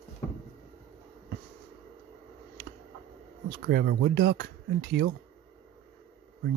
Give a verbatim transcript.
Let's grab our wood duck and teal.